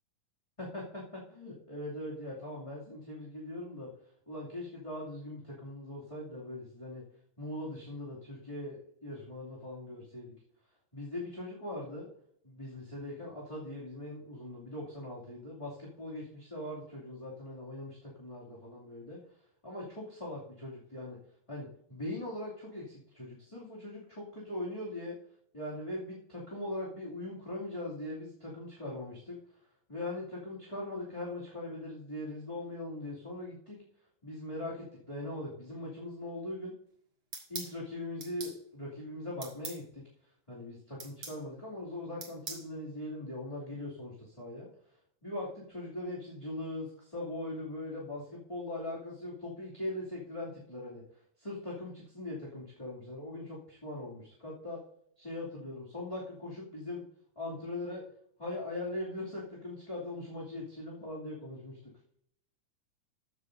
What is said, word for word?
Evet evet ya, tamam, ben seni tebrik ediyorum da ulan keşke daha düzgün bir takımınız olsaydı da böyle siz hani Muğla dışında da Türkiye yarışmalarını falan görseydik. Bizde bir çocuk vardı, biz lisedeyken Ata diye, bizim en uzundu, bir doksan altıydı. Basketbol geçmişi de vardı çocuğun zaten, hani oynamış takımlarda falan böyle. Ama çok salak bir çocuktu yani. Hani beyin olarak çok eksikti çocuk. Sırf o çocuk çok kötü oynuyor diye yani, ve bir takım olarak bir uyum kuramayacağız diye biz takım çıkarmamıştık. Ve hani takım çıkarmadık, her maçı kaybederiz diye, rezil olmayalım diye. Sonra gittik, biz merak ettik, dayanamadık. Bizim maçımızın olduğu gün ilk rakibimizi rakibimize bakmaya gittik. Hani biz takım çıkarmadık ama uz- uzaktan tribünden izleyelim diye. Onlar geliyor sonuçta sahaya. Bir baktık çocukların hepsi cılız, kısa boylu, böyle basketbolla alakası yok. Topu iki elle sektiren tipler hani. Sırf takım çıksın diye takım çıkarmışlar. O gün çok pişman olmuştuk. Hatta şey hatırlıyorum. Son dakika koşup bizim antrenöre, hay ayarlayabiliyorsak takım çıkartalım şu maçı, yetişelim falan diye konuşmuştuk.